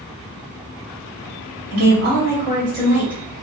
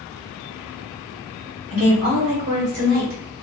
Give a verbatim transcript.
I gave all my chords tonight.